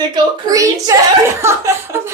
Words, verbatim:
Mythical creature.